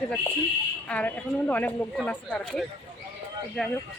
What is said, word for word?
দেখতে পাচ্ছি। আর এখন কিন্তু অনেক লোকজন আছে পার্কে। যাই হোক